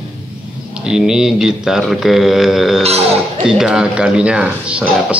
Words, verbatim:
Ini gitar ketiga kalinya saya pesan.